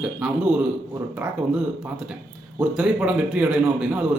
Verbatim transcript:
நான் வந்து ஒரு ஒரு ட்ராக்கை வந்து பார்த்துட்டேன். ஒரு திரைப்படம் வெற்றி அடையணும் அப்படின்னா அது ஒரு